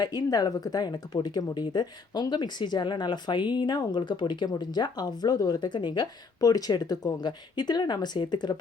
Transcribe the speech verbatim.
இந்த அளவுக்கு தான் எனக்கு பொடிக்க முடியுது. உங்கள் மிக்ஸி ஜாரில் நல்லா ஃபைனாக உங்களுக்கு பொடிக்க முடிஞ்சால் அவ்வளோ தூரத்துக்கு நீங்கள் பொடிச்சு எடுத்துக்கோங்க. இதில் நம்ம சேர்த்துக்கிற